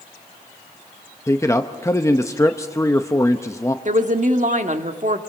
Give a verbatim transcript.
Take it up, cut it into strips three or four inches long. There was a new line on her fork.